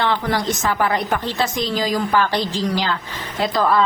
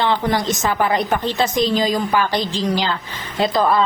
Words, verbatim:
ako ng isa para ipakita sa inyo yung packaging niya. Ito, uh,